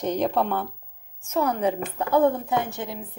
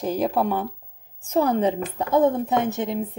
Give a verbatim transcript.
şey yapamam. Soğanlarımızı da alalım tenceremize.